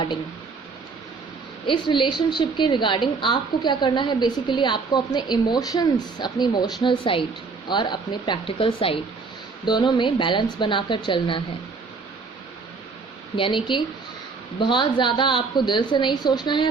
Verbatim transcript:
Regarding इस relationship के regarding आपको क्या करना है, बेसिकली आपको अपने इमोशंस, अपनी इमोशनल साइड और अपने प्रैक्टिकल साइड दोनों में बैलेंस बनाकर चलना है। यानी कि बहुत ज़्यादा आपको दिल से नहीं सोचना है,